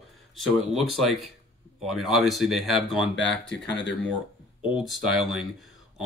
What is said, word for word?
So it looks like, well, I mean, obviously they have gone back to kind of their more old styling